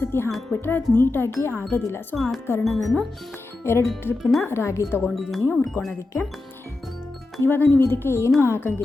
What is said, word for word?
ಸತಿ ಹಾಕಿಬಿಟ್ರೆ ಅದು ನೀಟಾಗಿ ಆಗೋದಿಲ್ಲ. ಸೊ ಆದ ಕಾರಣ ನಾನು ಎರಡು ಟ್ರಿಪ್ನ ರಾಗಿ ತೊಗೊಂಡಿದ್ದೀನಿ ಹುರ್ಕೊಳೋದಕ್ಕೆ. ಇವಾಗ ನೀವು ಇದಕ್ಕೆ ಏನೂ ಹಾಕಂಗಿಲ್ಲ,